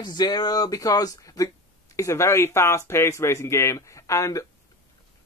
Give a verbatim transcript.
zero because the, it's a very fast-paced racing game, and